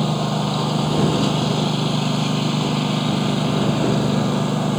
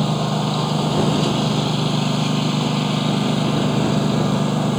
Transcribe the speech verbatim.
(no speech)